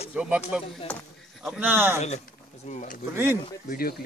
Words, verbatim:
जो मतलब अपना वीडियो